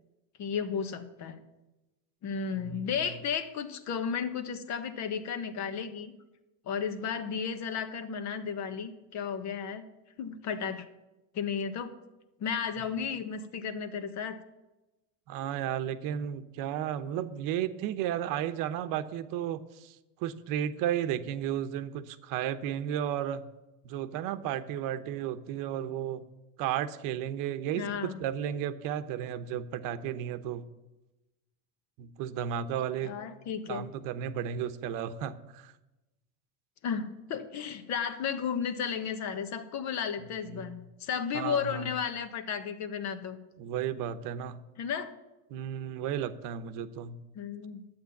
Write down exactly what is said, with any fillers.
कि ये हो सकता है। हम्म, देख देख कुछ गवर्नमेंट कुछ इसका भी तरीका निकालेगी। और इस बार दिए जलाकर मना दिवाली, क्या हो गया यार। पटाखे नहीं है तो मैं आ जाऊंगी मस्ती करने तेरे साथ। हाँ यार, लेकिन क्या मतलब, ये ठीक है यार, आ ही जाना। बाकी तो कुछ ट्रीट का ही देखेंगे उस दिन, कुछ खाए पिएंगे, और जो होता है ना पार्टी वार्टी होती है, और वो कार्ड्स खेलेंगे, यही सब कुछ हाँ कर लेंगे। अब क्या करें, अब जब पटाखे नहीं है तो कुछ धमाका वाले यार ठीक है। काम तो करने पड़ेंगे उसके अलावा। रात में घूमने चलेंगे सारे, सबको बुला लेते हैं इस बार। सब भी हाँ बोर होने हाँ, वाले हैं पटाखे के बिना तो। वही बात है ना। है ना। हम्म, वही लगता है मुझे तो। हम्म,